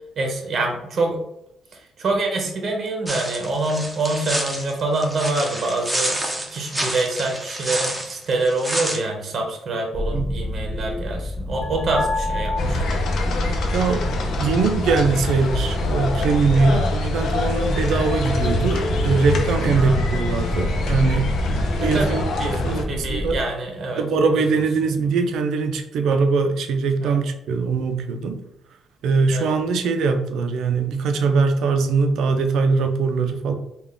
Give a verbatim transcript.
Es, yani çok çok eski demeyeyim de hani on on sene önce falan da vardı bazı kişi, bireysel kişilerin siteleri oluyordu yani subscribe olun e-mailler gelsin. O, o tarz bir şey yapmıştım. O yeni geldi sayılır. O premium. Ben tamamen bedava gidiyordu. Reklam emretmiyorlardı. Yani bir, bir, bir, yani evet. Bu arabayı denediniz mi diye kendilerinin çıktığı bir araba şey reklam çıkıyordu. Onu okuyordum. Ee, şu evet. anda şey de yaptılar yani birkaç haber tarzında daha detaylı raporları falan